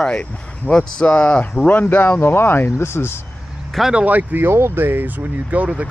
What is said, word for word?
All right, let's uh, run down the line. This is kind of like the old days when you go to the